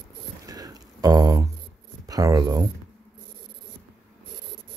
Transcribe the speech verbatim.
are parallel.